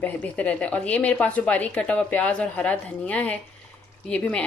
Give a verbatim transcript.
बेहतर रहता है। और ये मेरे पास जो बारीक कटा हुआ प्याज और हरा धनिया है, ये भी मैं